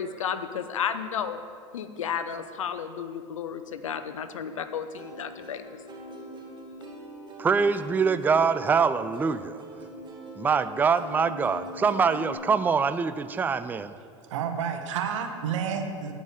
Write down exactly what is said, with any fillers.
Praise God, because I know he got us. Hallelujah. Glory to God. And I turn it back over to you, Doctor Davis. Praise be to God. Hallelujah. My God, my God. Somebody else, come on. I knew you could chime in. All right. Hallelujah.